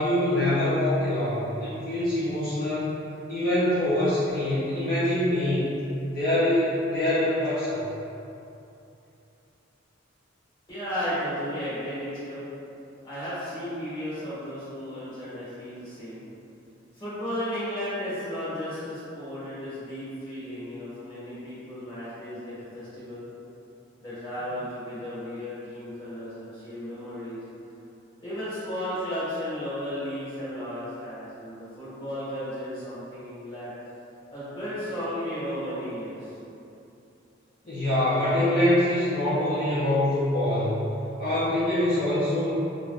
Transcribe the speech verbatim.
you never walk alone and feels emotional even through a screen. Imagine being there in there in a person. Yeah, I totally agree with you. I have seen videos of those moments and I feel the same. Football in England is not just a sport, it is deep feeling. You know, for many people, match day is like a festival. They travel together, wear team colors, and share memories. Even small clubs and local leagues have loyal fans. You know, the football culture is something England has built strongly over the years. Yeah, but England is not only about football. Uh, cricket is also